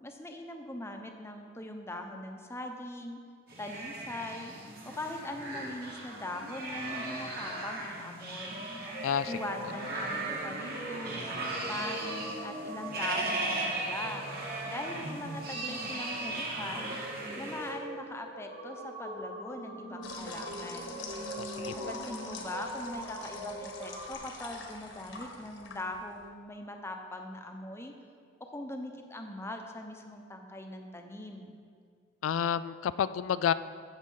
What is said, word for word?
Mas mainam gumamit ng tuyong dahon ng saging, talisay, o kahit anong malinis na dahon na hindi matapang ang amoy. Ah, sige. Iwasan ang eucalyptus, pine, at ilang dahon ng mangga dahil may mga taglay silang chemical na maaaring makaapekto sa paglago ng ibang halaman. Ah, sige po. Napansin mo ba kung may kakaibang epekto kapag gumagamit ng dahong may matapang na amoy o kung dumikit ang mug sa mismong tangkay ng tanim? Um, kapag gumagamit